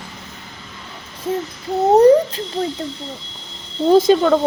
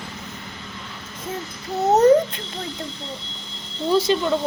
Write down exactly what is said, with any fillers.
ஊசி போட